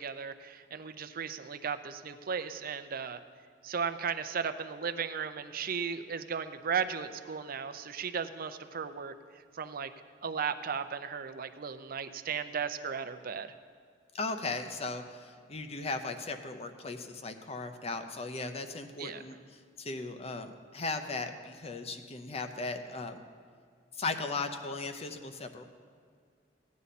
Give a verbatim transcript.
together, and we just recently got this new place, and uh, so I'm kind of set up in the living room, and she is going to graduate school now, so she does most of her work from like a laptop and her like little nightstand desk or at her bed. Okay, so you do have like separate workplaces like carved out. So yeah, that's Yeah. important to um, have that because you can have that um, psychological and physical separ-